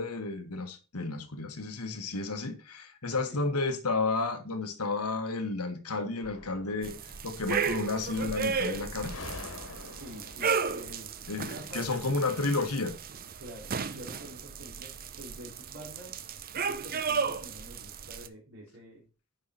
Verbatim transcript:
de, de la, os- de la oscuridad, sí, sí, sí, sí, sí, es así. Esa es donde estaba, donde estaba el alcalde y el alcalde lo quema con un ácido en la mitad de la cara. Sí, sí, eh, que son como una trilogía. Claro, yo pienso que pues, de Batman, de, de, ese,